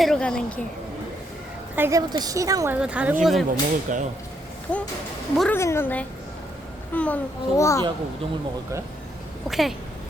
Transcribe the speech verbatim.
X로 가는 길. 아, 이제부터 시장 말고 다른 곳을. 뭐 먹을까요? 동? 모르겠는데. 한번. 소고기하고 우동을 먹을까요? 오케이.